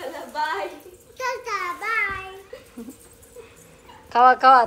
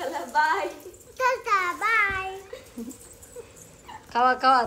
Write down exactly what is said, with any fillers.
Bye. खावा खावा.